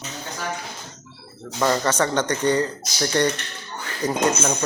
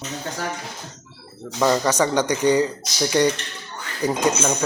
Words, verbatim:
Mga kasag. Mga kasag na tiki, tiki, ingkit lang.